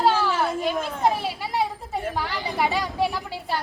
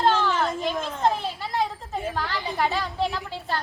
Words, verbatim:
என்ன இருக்கு தெரியுமா? அந்த கடை வந்து என்ன பண்ணிருக்காங்க,